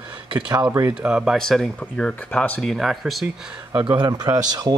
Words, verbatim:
could calibrate uh, by setting your capacity and accuracy. Uh, go ahead and press hold